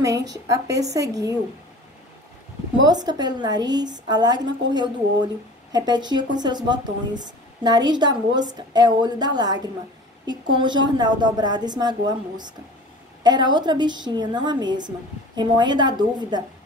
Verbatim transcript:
A perseguiu. Mosca pelo nariz, a lágrima correu do olho, repetia com seus botões. Nariz da mosca é olho da lágrima, e com o jornal dobrado esmagou a mosca. Era outra bichinha, não a mesma. Remoendo a dúvida,